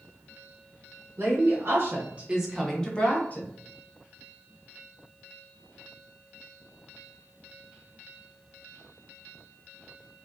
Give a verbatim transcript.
Lady Ushant is coming to Bragton.